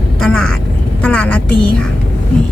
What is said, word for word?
ตลาดตลาดลาตีค่ะนี่